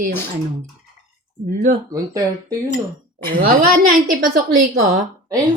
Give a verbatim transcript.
Yung ano. Lo. one thirty yun oh. Wawa na, hindi pasokli ko. Ayun.